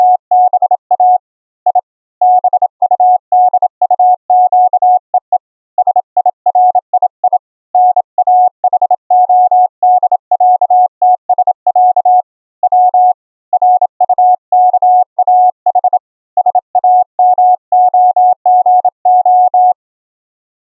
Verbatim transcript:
(no speech)